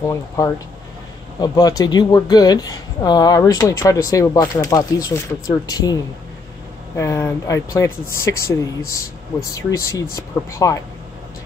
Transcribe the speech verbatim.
falling apart. Uh, but they do work good. Uh, I originally tried to save a buck and I bought these ones for thirteen. And I planted six of these with three seeds per pot.